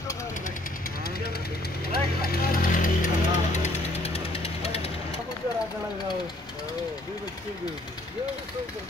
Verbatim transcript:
Oh,